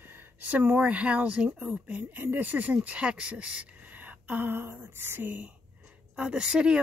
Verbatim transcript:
some more housing open, and this is in Texas. Uh, let's see. Uh, the city of